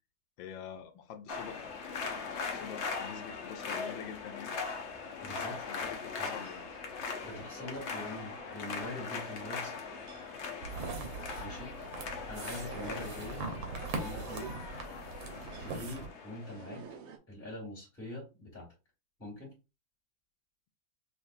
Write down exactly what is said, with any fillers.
هي محدش يقدر يقدر نسبة فرص قليلة جدا بالظبط. حاجات بتحصل له. بتحصل لك لان لان وارد جدا الناس ماشي انا عايزك المره الجايه تجيلي وانت معاك الاله الموسيقيه بتاعتك ممكن